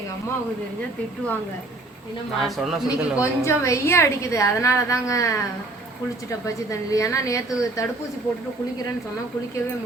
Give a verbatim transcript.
எங்க அம்மாவுக்கு தெரிஞ்சா திட்டுவாங்க. இன்னைக்கு கொஞ்சம் வெய்ய அடிக்குது, அதனாலதாங்க குளிச்சுட்ட பச்சை தண்ணி. ஏன்னா நேத்து தடுப்பூசி போட்டுட்டு குளிக்கிறேன்னு சொன்னா குளிக்கவே